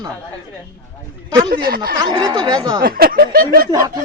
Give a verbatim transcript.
টান দিন না, টান দিলে তো ভেজা।